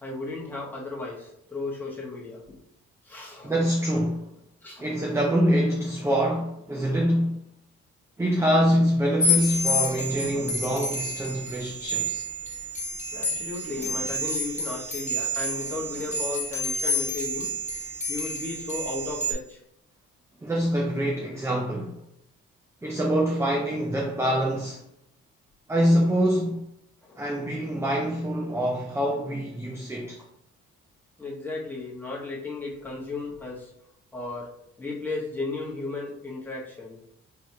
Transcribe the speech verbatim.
I wouldn't have otherwise through social media. That's true. It's a double edged sword, isn't it? It has its benefits for maintaining long distance relationships. Absolutely. My cousin lives in Australia, and without video calls and instant messaging, we would be so out of touch. That's the great example. It's about finding that balance, I suppose, and being mindful of how we use it. Exactly. Not letting it consume us or replace genuine human interaction.